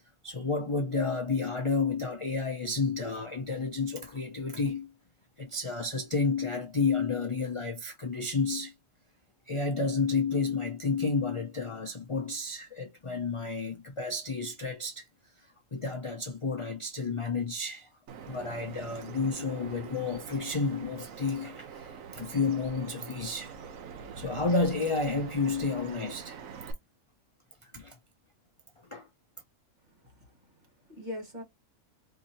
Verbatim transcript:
So, what would uh, be harder without A I isn't uh, intelligence or creativity, it's uh, sustained clarity under real life conditions. A I doesn't replace my thinking, but it uh, supports it when my capacity is stretched. Without that support, I'd still manage, but I'd uh, do so with more friction, more fatigue, and fewer moments of ease. So, how does A I help you stay organized? Yes,